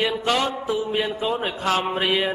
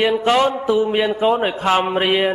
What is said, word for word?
เรียนก้อนตูเรียนก้อนหน่อยคำเรียน